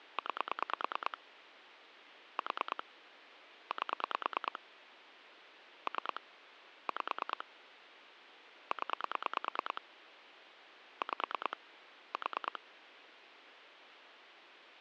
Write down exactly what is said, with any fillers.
(no speech)